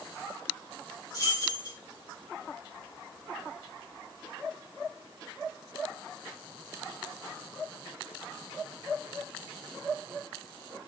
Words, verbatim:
(no speech)